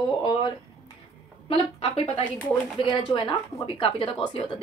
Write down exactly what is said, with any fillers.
और मतलब आपको ही पता है कि गोल्ड वगैरह जो है ना वो भी काफ़ी ज़्यादा कॉस्टली होता है।